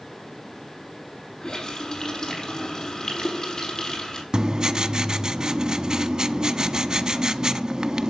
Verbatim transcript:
(no speech)